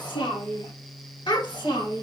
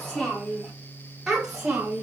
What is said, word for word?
Upsell. Upsell.